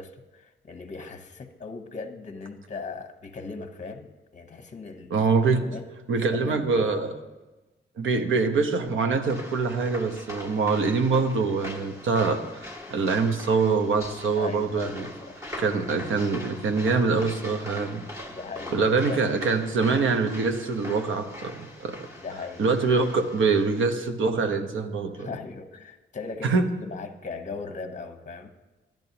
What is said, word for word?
لان بيحسسك قوي بجد ان انت بيكلمك، فاهم؟ يعني تحس ان ما هو الفيديو بيك- ده بيكلمك ب... بيكلمك. بي... بي... بيشرح معاناتك وكل حاجة، بس ما هو القديم برضه يعني بتاع الأيام الثورة وبعد الثورة ايوه برضه فاهم. يعني كان كان كان جامد أوي الصراحة يعني. ده حقيقي والأغاني كان- وبجد. كانت زمان يعني بتجسد الواقع أكتر. ده حقيقي. دلوقتي بيوقع- بي- بيجسد واقع الإنسان برضه يعني. ايوه. شكلك انت بتيجي معاك جو الراب قوي، فاهم؟